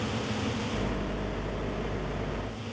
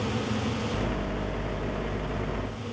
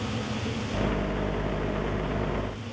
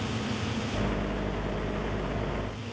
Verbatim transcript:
(no speech)